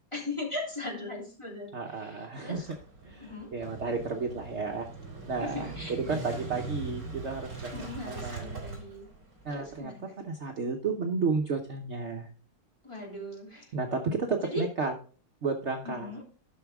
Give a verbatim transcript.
Sunrise, bener. Heeh. Terus? Mhm. Ya matahari terbit lah ya. Nah, itu kan pagi-pagi, kita harus berangkat ke Mhm, sana. harus pagi-pagi. Nah, Terus ternyata gimana? pada saat itu tuh mendung cuacanya. Waduh. Nah, tapi kita tetep Jadi nekat buat berangkat. Mhm.